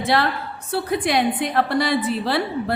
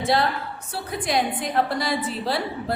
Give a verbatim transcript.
जा सुख चैन से अपना जीवन